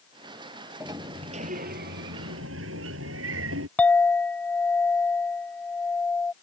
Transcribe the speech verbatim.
(no speech)